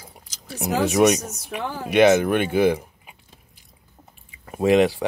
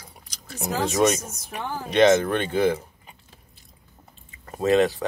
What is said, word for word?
It smells it's really, so strong. Yeah, it's really good. Way less fat.